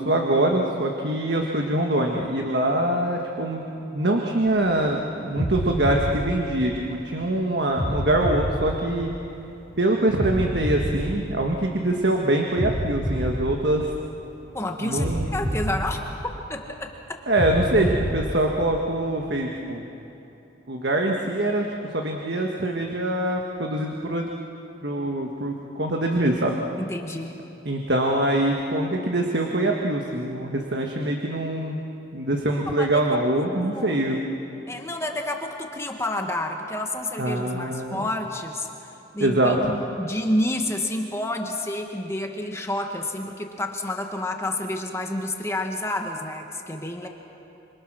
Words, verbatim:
sou agora, só que eu sou de Rondônia. E lá, tipo, não tinha muitos lugares que vendia. Tipo, tinha uma, um lugar ou outro, só que pelo que eu experimentei assim, a única que desceu bem foi a Pilsen. As outras... Pô, a Pilsen não... é artesanal? É, não sei, tipo, o pessoal colocou, fez, tipo, o lugar em si era, tipo, só vendia cerveja produzida por, por, por conta deles mesmo, sabe? Entendi. Então aí, tipo, a única que desceu foi a Pilsen. O restante meio que não desceu muito legal não, eu não sei. É, não, daqui a pouco tu cria o paladar, porque elas são cervejas ah. mais fortes. De, Exato. De início, assim, pode ser que dê aquele choque, assim, porque tu tá acostumado a tomar aquelas cervejas mais industrializadas, né? Que é bem